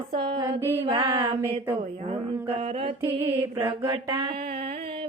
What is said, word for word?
સદીવા મેં તો શંકરથી પ્રગટા